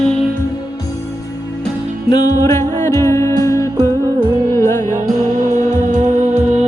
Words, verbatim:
노래를